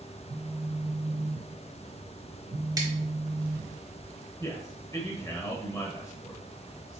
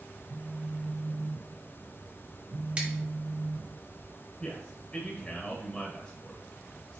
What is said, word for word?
Yes, if you can, I'll do my best for you.